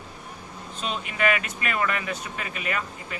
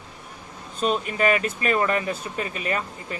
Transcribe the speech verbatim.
so இந்த டிஸ்பிளேவோட இந்த strip இருக்கு இல்லையா, இப்போ